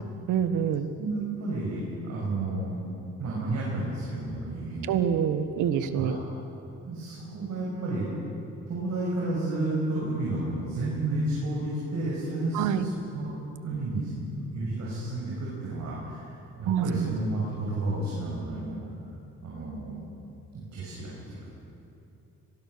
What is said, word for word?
うんうん。それはやっぱり、あの、ま、マニアックですよ、ほんとに。おお、いいですね。はい。そこがやっぱり、灯台からずっと海がこう全部一望できて、それですはい。ぐそこの海にじ夕日が沈んでくってのは、やっぱりああ。それもまた言葉を失うぐらいの、あの、景色ができる。